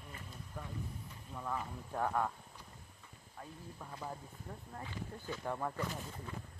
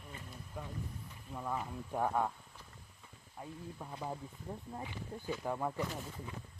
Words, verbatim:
मला आमच्या आई बाबा दिसलंच नाही तिथं शेतामध्ये दिसली.